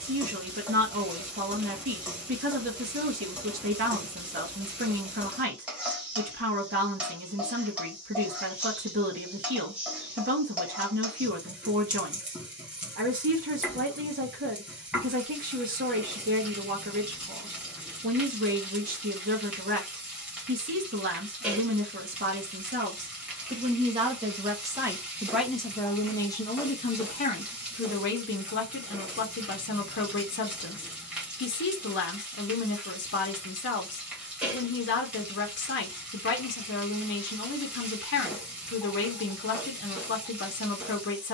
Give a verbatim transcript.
usually, but not always, fall on their feet, because of the facility with which they balance themselves when springing from a height, which power of balancing is in some degree produced by the flexibility of the heel, the bones of which have no fewer than four joints. I received her as politely as I could, because I think she was sorry she dared me to walk a ridgepole. When his rage reached the observer direct, he sees the lamps, the luminiferous bodies themselves, but when he is out of their direct sight, the brightness of their illumination only becomes apparent through the rays being collected and reflected by some appropriate substance. He sees the lamps, or luminiferous bodies themselves, but when he is out of their direct sight, the brightness of their illumination only becomes apparent through the rays being collected and reflected by some appropriate substance.